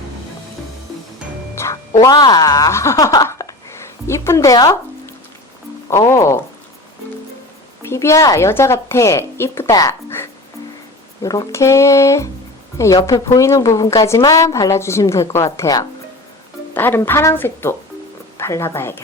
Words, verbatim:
자, 와 이쁜데요? 오 비비야 여자 같아. 이쁘다. 이렇게 옆에 보이는 부분까지만 발라주시면 될 것 같아요. 다른 파란색도 발라봐야겠다.